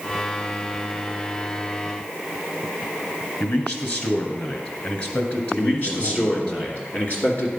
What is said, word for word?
He reached the store at night and expected to. He reached the store at night and expected.